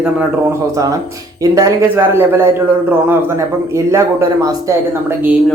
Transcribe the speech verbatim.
നമ്മുടെ drone house ആണ്. എന്തായാലും ഗൈസ് വേറെ ലെവലായിട്ടുള്ള ഒരു ഡ്രോൺ ഹൗസ് തന്നെ. അപ്പം എല്ലാ കൂട്ടുകാരും മസ്റ്റ് ആയിട്ട് നമ്മുടെ ഗെയിമിൽ